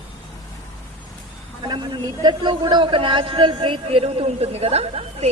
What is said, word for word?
మనం నిద్దట్లో కూడా ఒక న్యాచురల్ బ్రీత్ జరుగుతూ ఉంటుంది కదా.